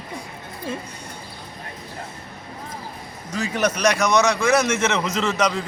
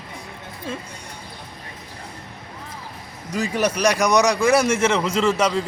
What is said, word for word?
দুই ক্লাস লেখাপড়া কইরা নিজের হুজুরের দাবি